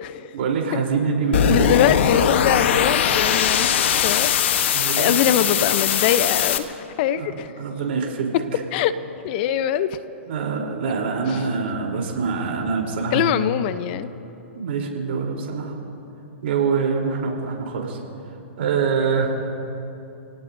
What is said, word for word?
بقول لك حزينة دي مش دلوقتي مش دلوقتي يعني قبل لما ببقى متضايقة أوي حاجة ربنا يخفيك. في ايه بس لا لا لا، انا بسمع انا بصراحة اتكلم عموما يعني. ماليش في الجو ده بصراحة، جو محنا محنا خالص. أه